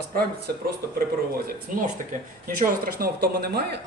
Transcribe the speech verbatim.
Насправді це просто при перевозі. Знову ж таки, нічого страшного в тому немає,